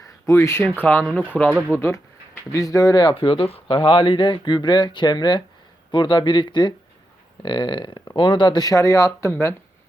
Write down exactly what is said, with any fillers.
Bu işin kanunu kuralı budur. Biz de öyle yapıyorduk. Haliyle gübre, kemre burada birikti. Ee, onu da dışarıya attım ben.